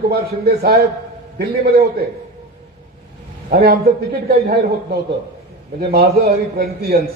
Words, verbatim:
कुमार शिंदे साहेब दिल्लीमध्ये होते आणि आमचं तिकीट काही जाहीर होत नव्हतं, म्हणजे माझं आणि प्रणिती यांचं.